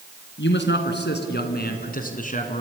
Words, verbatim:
You must not persist, young man, protested the chaperone.